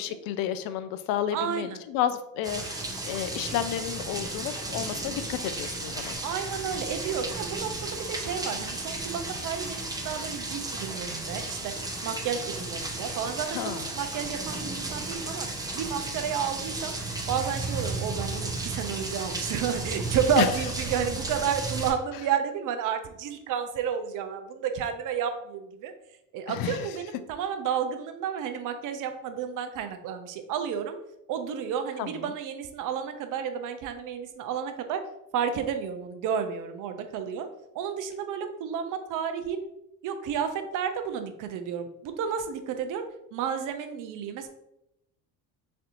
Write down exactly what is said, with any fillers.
şekilde yaşamanı da sağlayabilmen Aynen. için bazı, eee, eee, işlemlerinin olduğunu olmasına dikkat ediyorsun o zaman. Aynen öyle, ediyorum ama bu noktada bir de şey var, yani sonuçta bana her yeni çıkardığım cilt ürünlerinde, işte, makyaj ürünlerinde falan zaten çok Ha. makyaj yapan bir insan değilim ama bir maskarayı aldıysam bazen şey oluyorum, "O, ben bunu iki sene önce almışım." Çok az değil çünkü, hani, bu kadar kullandığım bir yerde değilim, hani, artık cilt kanseri olacağım, yani, bunu da kendime yapmayayım gibi. Eee, atıyorum bu benim tamamen dalgınlığımdan ve, hani, makyaj yapmadığımdan kaynaklanan bir şey. Alıyorum, o duruyor. Hani, biri Tamam. bana yenisini alana kadar ya da ben kendime yenisini alana kadar fark edemiyorum onu, görmüyorum, orada kalıyor. Onun dışında böyle kullanma tarihim yok. Kıyafetlerde buna dikkat ediyorum. Bu da nasıl dikkat ediyorum? Malzemenin iyiliği. Mes